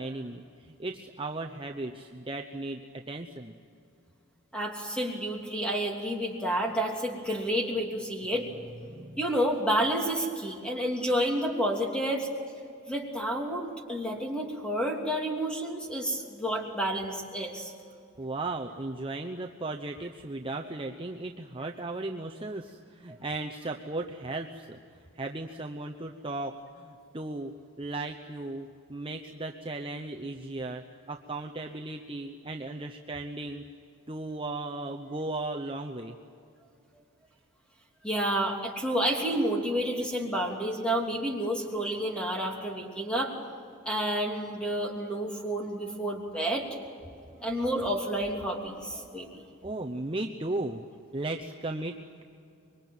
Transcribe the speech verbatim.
enemy. It's our habits that need attention. Absolutely, I agree with that. That's a great way to see it. You know, balance is key and enjoying the positives without letting it hurt our emotions is what balance is. Wow, enjoying the positives without letting it hurt our emotions. And support helps. Having someone to talk to like you makes the challenge easier. Accountability and understanding to uh, go a long way. Yeah, uh, true. I feel motivated to set boundaries now. Maybe no scrolling an hour after waking up, and uh, no phone before bed, and more offline hobbies, maybe. Oh, me too. Let's commit